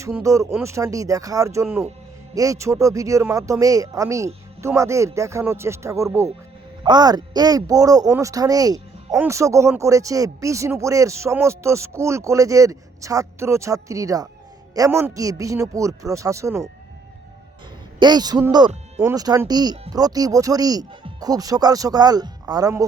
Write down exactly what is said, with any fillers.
সুন্দর অনুষ্ঠানটি দেখার জন্য এই ছোট ভিডিওর মাধ্যমে আমি তোমাদের দেখানোর চেষ্টা করব। আর এই বড় অনুষ্ঠানে অংশগ্রহণ করেছে বিষ্ণুপুরের সমস্ত স্কুল কলেজের ছাত্রছাত্রীরা, এমনকি বিষ্ণুপুর প্রশাসনও। এই সুন্দর অনুষ্ঠানটি প্রতি বছরই খুব সকাল সকাল আরম্ভ